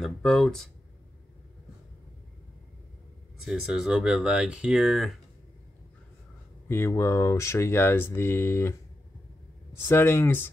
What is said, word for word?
the boat. See, so there's a little bit of lag here. We will show you guys the settings.